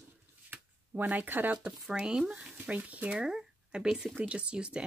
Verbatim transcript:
when I cut out the frame right here, I basically just used the